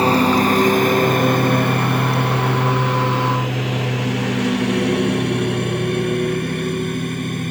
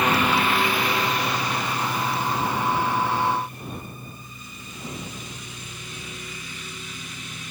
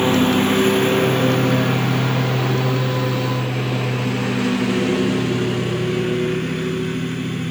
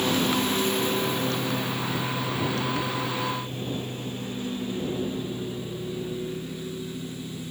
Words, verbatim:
(no speech)